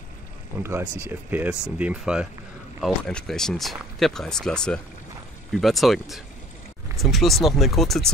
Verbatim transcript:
und dreißig F P S, in dem Fall auch entsprechend der Preisklasse überzeugend. Zum Schluss noch eine kurze